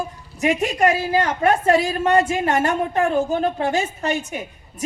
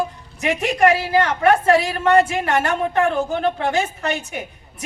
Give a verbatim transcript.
જેથી કરીને આપણા શરીરમાં જે નાના મોટા રોગોનો પ્રવેશ થાય છે